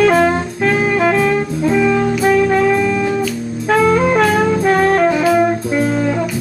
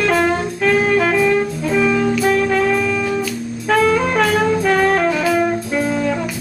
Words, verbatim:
(no speech)